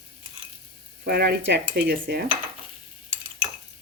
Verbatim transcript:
ફરાળી ચાટ થઈ જશે આ.